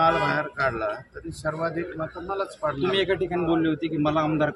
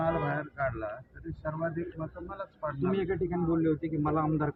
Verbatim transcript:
माल बाहेर काढला तरी सर्वाधिक मत मलाच पाडणार. तुम्ही एका ठिकाणी बोलले होते की मला आमदार